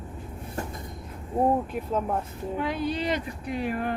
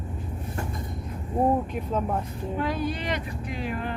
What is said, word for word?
О, який фломастер. Мои такие.